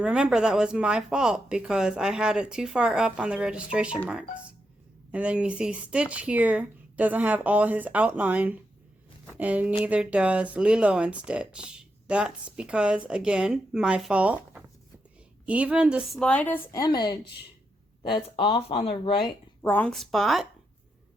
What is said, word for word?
Remember, that was my fault because I had it too far up on the registration marks. And then you see Stitch here doesn't have all his outline, and neither does Lilo and Stitch. That's because, again, my fault. Even the slightest image that's off on the right, wrong spot,